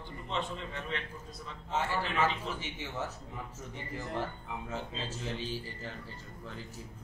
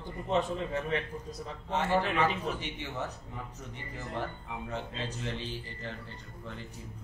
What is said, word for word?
কতটুকু আসলে value add করতেছে বা এটা মাত্র দ্বিতীয়বার মাত্র দ্বিতীয়বার আমরা গ্র্যাজুয়ালি এটা এটার কোয়ালিটি